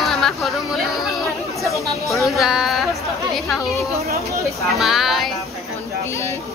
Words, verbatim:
আমাৰ সৰু মলু সৰুজা শাহু মাই ভণ্টি